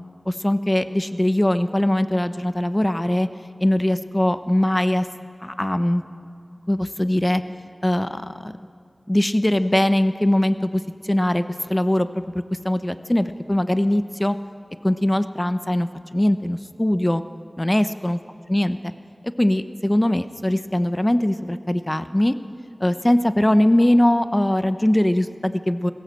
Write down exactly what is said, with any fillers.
posso anche decidere io in quale momento della giornata lavorare e non riesco mai a s a mhmm, come posso dire, uhm, decidere bene in che momento posizionare questo lavoro proprio per questa motivazione, perché poi magari inizio e continuo a oltranza e non faccio niente, non studio, non esco, non faccio niente. E quindi secondo me sto rischiando veramente di sovraccaricarmi, uhm, senza però nemmeno, uhm, raggiungere i risultati che vo